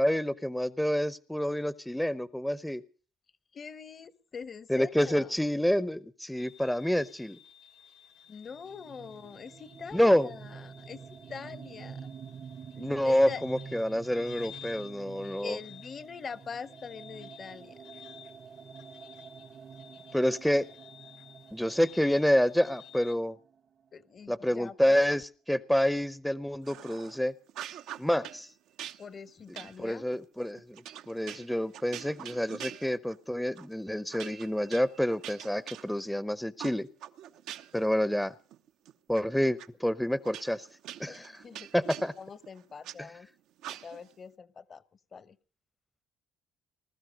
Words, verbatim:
Ay, lo que más veo es puro vino chileno, ¿cómo así? ¿Qué dices? ¿En Tiene que ser serio? chileno. Sí, para mí es Chile. No, es No, Italia, es Italia. no, Esa- como que van a ser europeos, no, no. el vino y la pasta viene de Italia. Pero es que yo sé que viene de allá, pero Y la ya, pregunta es, ¿qué país del mundo produce más? por eso Por Italia. eso, por eso, por eso yo pensé, o sea, yo sé que de pronto él, él se originó allá, pero pensaba que producían más en Chile. Pero bueno, ya, por fin, por fin me corchaste. Vamos de empate, vamos a ver si desempatamos, dale.